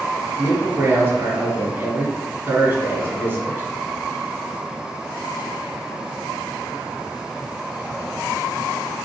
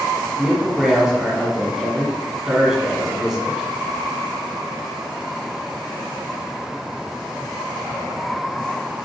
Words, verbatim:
Musical grounds are open every Thursday to visitors.